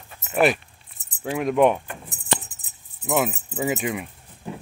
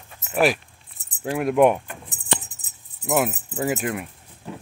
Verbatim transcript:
Hey, bring me the ball. Come on, bring it to me.